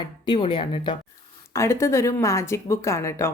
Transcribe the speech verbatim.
അടിപൊളിയാണ് കേട്ടോ. അടുത്തതൊരു മാജിക് ബുക്കാണ് കേട്ടോ.